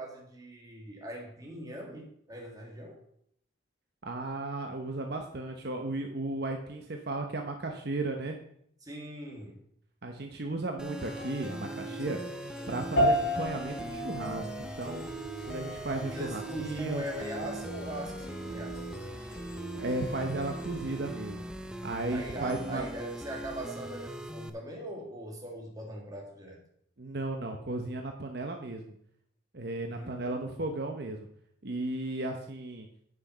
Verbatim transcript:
base de Aipim, Inhame, aí nessa região? Ah, usa bastante. Ó. O, o aipim você fala que é a macaxeira, né? Sim. A gente usa muito aqui a macaxeira para fazer acompanhamento de churrasco. Então, quando a gente faz o churrasquinho, é assa ou assa? É, faz ela cozida mesmo. Aí, aí faz aí, uma... aí, você acaba assando no fogo também ou, ou só usa botar no prato direto? Não, não, cozinha na panela mesmo. É, na panela no fogão mesmo. E assim,